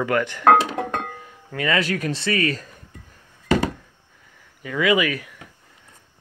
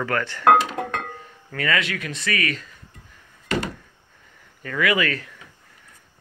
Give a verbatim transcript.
But, I mean, as you can see, it really